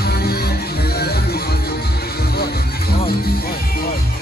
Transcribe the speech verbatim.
(no speech)